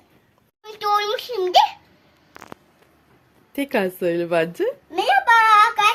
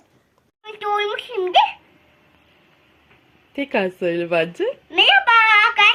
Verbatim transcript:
Doğru şimdi. Tekrar söyle bence. Merhaba.